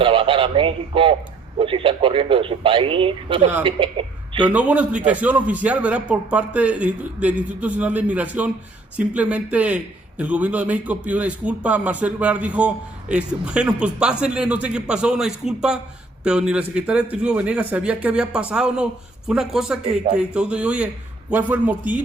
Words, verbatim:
trabajar a México, pues si están corriendo de su país. Claro. Pero no hubo una explicación oficial, ¿verdad?, por parte de, del Instituto Nacional de Inmigración. Simplemente el gobierno de México pidió una disculpa. Marcelo Ebrard dijo, este, bueno, pues pásenle, no sé qué pasó, una disculpa, pero ni la secretaria de Turismo Venegas sabía qué había pasado, ¿no? Fue una cosa que, que todo, oye, ¿cuál fue el motivo?